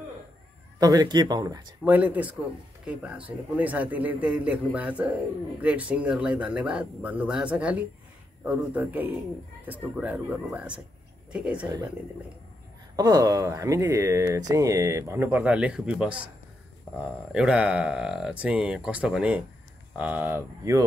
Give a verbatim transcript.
तपाईले के पाउनु भएको छ? मैले त्यसको केही पाएको छैन। कुनै साथीले त्यही लेख्नु भएको छ, ग्रेट सिङ्गरलाई धन्यवाद भन्नुभएको छ खालि, अरू त केही त्यस्तो कुराहरू गर्नुभएको छ। ठिकै छ भनिदिनु। अब हामीले चाहिँ भन्नुपर्दा लेख विवश एउटा चाहिँ कस्तो भने यो